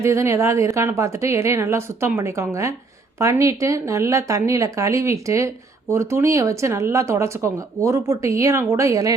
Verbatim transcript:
இதுன்னு ஏதாவது இருக்கான்னு பார்த்துட்டு இலையை நல்லா சுத்தம் பண்ணிக்கோங்க. பண்ணிவிட்டு நல்லா தண்ணியில் கழுவிட்டு ஒரு துணியை வச்சு நல்லா தொடச்சிக்கோங்க. ஒரு பொட்டு ஈரம் கூட இலையில